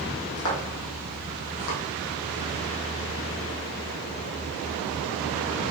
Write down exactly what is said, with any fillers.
(no speech)